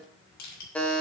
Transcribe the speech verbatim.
(no speech)